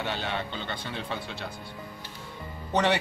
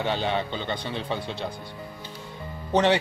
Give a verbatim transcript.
para la colocación del falso chasis. Una vez